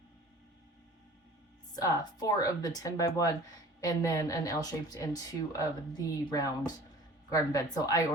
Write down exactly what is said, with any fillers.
uh, four of the ten by one, and then an L-shaped and two of the round garden bed. So I